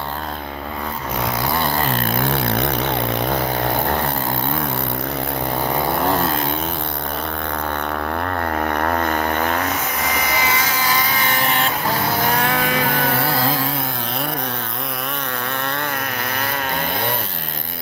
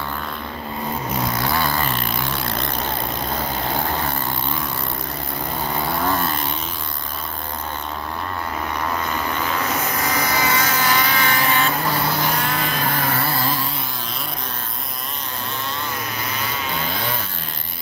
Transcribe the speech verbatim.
(no speech)